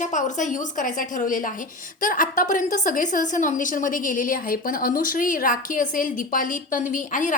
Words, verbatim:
पॉवरचा use करायचा ठरवलेला आहे. तर आतापर्यंत सगळे सदस्य नॉमिनेशनमध्ये गेलेले आहे, पण अनुश्री, राखी असेल, दीपाली, तन्वी आणि